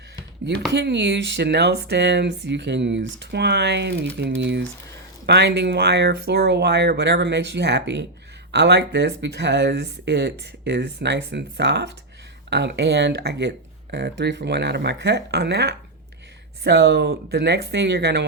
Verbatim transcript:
You can use chenille stems, you can use twine, you can use binding wire, floral wire, whatever makes you happy. I like this because it is nice and soft, um, and I get uh, three for one out of my cut on that. So the next thing you're going to